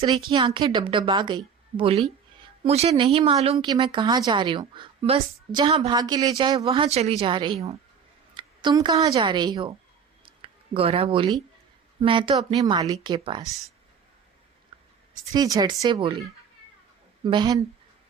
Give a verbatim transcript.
स्त्री की आंखें डबडबा गई। बोली, मुझे नहीं मालूम कि मैं कहाँ जा रही हूँ, बस जहाँ भाग्य ले जाए वहाँ चली जा रही हूँ। तुम कहाँ जा रही हो? गौरा बोली, मैं तो अपने मालिक के पास। स्त्री झट से बोली, बहन